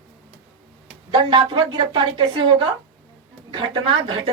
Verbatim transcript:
दंडात्मक गिरफ्तारी कैसे होगा? घटना घटना